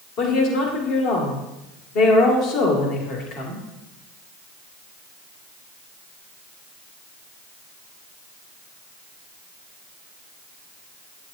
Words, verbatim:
but he has not been here long. They are all so when they first come.